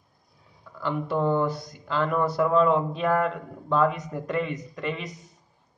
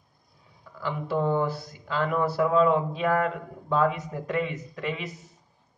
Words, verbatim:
આમ તો આનો સરવાળો અગિયાર, બાવીસ ને ત્રેવીસ ત્રેવીસ